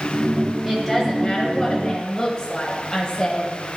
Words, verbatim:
It doesn't matter what a man looks like, I said.